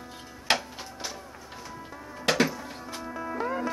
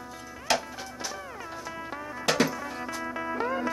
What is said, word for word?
(no speech)